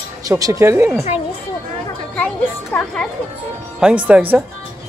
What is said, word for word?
Çok şeker değil mi? Hangisi? Hangisi daha küçük? Hangisi daha güzel?